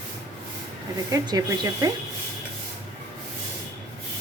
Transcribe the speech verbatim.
এটাকে চেপে চেপে